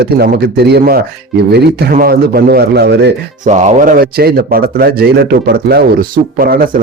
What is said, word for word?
பத்தி நமக்கு தெரியுமா வெறித்தனமா வந்து பண்ணுவார்ல அவரு. ஸோ அவரை வச்சே இந்த படத்துல ஜெயிலர் டூ படத்துல ஒரு சூப்பரான சில